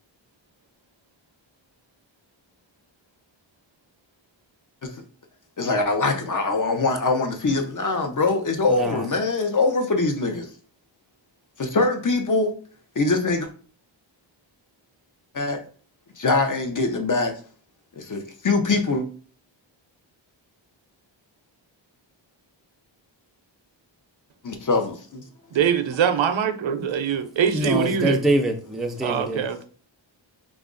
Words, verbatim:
It's, it's like I like him. I, I want I want to see him. Nah, bro, it's over, mm. man. It's over for these niggas. For certain people, he just ain't back. Ja ain't getting it back. It's a few people. Themselves. David, is that my mic or is that you? H D, no, what are you? That's David. That's David. Oh, okay. Yeah.